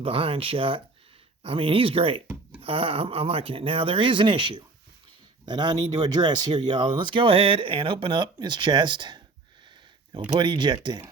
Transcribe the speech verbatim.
behind shot. I mean, he's great. I, I'm, I'm liking it. Now, there is an issue that I need to address here, y'all. Let's go ahead and open up his chest. And we'll put eject in.